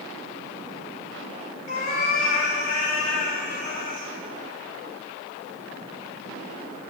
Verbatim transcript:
(no speech)